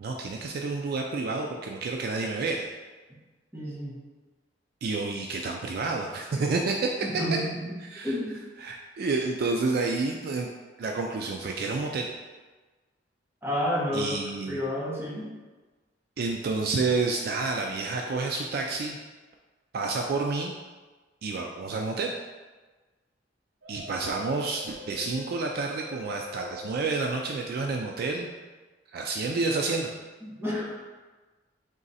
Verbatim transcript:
No, tiene que ser en un lugar privado porque no quiero que nadie me vea. Sí, sí. Y yo, ¿y qué tan privado? Y entonces ahí la conclusión fue que era un motel. Ah, no, no, Y privado, sí. entonces, nada, la vieja coge su taxi, pasa por mí y vamos al motel. Y pasamos de cinco de la tarde como hasta las nueve de la noche metidos en el motel, haciendo y deshaciendo.